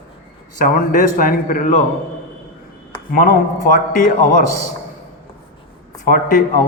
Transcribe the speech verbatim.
seven days training పీరియడ్లో మనం forty hours forty hours